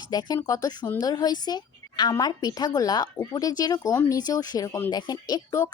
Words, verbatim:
দেখেন কত সুন্দর হয়েছে। আমার পিঠাগুলা উপরে যেরকম নিচেও সেরকম, দেখেন একটু